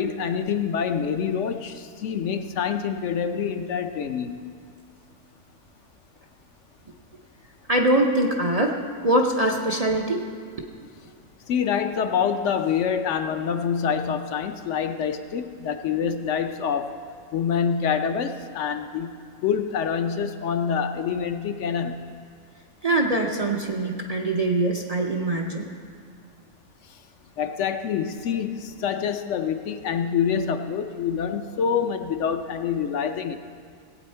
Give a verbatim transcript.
Read anything by Mary Roach. She makes science incredibly entertaining. I don't think I have. What's our specialty? She writes about the weird and wonderful sides of science, like the stick, the curious lives of human cadavers, and the cool adventures on the elementary canon. Yeah, that sounds unique and hilarious, I imagine. Exactly. She suggests the witty and curious approach. You learn so much without any realizing it.